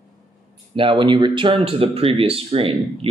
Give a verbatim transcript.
Now, when you return to the previous screen, you